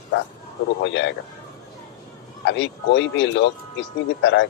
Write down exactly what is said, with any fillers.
का शुरू हो जाएगा। अभी कोई भी लोग किसी भी तरह